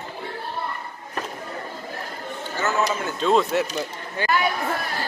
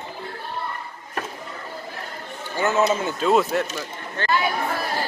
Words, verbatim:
I don't know what I'm gonna do with it, but hey.